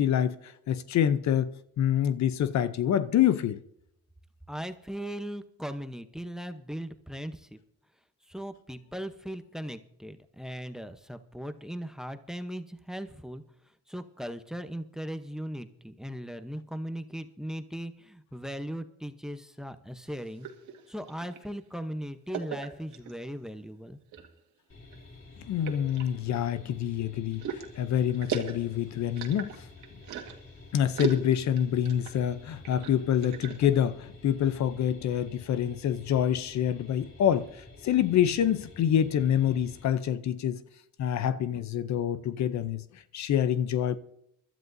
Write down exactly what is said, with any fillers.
life uh, strength uh, mm, the society. What do you feel? I feel community life build friendship. So people feel connected and uh, support in hard time is helpful. So culture encourage unity and learning community value teaches uh, sharing. So I feel community life is very valuable. Mm, yeah, agree, agree. I very much agree with when you know a celebration brings uh, uh, people together. People forget uh, differences, joy shared by all. Celebrations create memories. Culture teaches uh, happiness, though togetherness, sharing joy